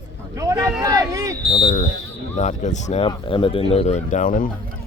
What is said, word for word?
Another not good snap. Emmett in there to down him.